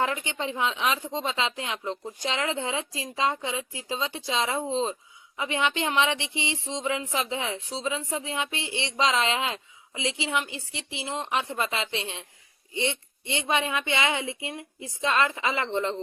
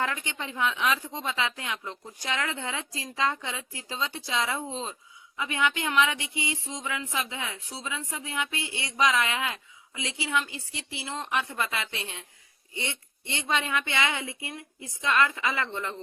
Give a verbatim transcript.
उच्चारण के परिभाषार्थ को बताते हैं आप लोग को। चरण धरत चिंता करत चितवत चारहु ओर। अब यहाँ पे हमारा देखिए सुवर्ण शब्द है, सुवर्ण शब्द यहाँ पे एक बार आया है, लेकिन हम इसके तीनों अर्थ बताते हैं। एक एक बार यहाँ पे आया है लेकिन इसका अर्थ अलग अलग